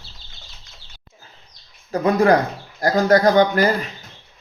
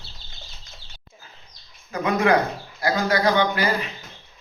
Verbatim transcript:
তো বন্ধুরা এখন দেখাবো আপনার